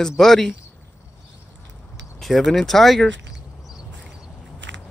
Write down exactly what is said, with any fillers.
His buddy, Kevin and Tiger.